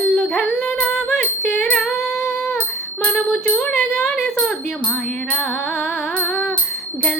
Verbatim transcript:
గల్లు గల్లున వచ్చేరా మనము చూడగానే సోద్యమాయరా గల్